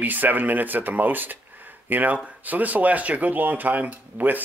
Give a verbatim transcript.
be seven minutes at the most, you know. So this will last you a good long time with